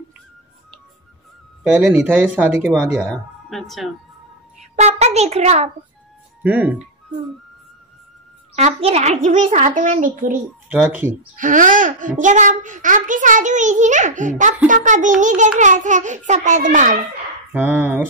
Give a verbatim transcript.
पहले नहीं था, ये शादी के बाद ही आया। अच्छा पापा दिख रहा आप? हम्म आपकी राखी भी साथ में दिख रही। राखी? हाँ जब आप आपकी शादी हुई थी ना तब तो कभी नहीं दिख रहा था सफेद बाल। हाँ उस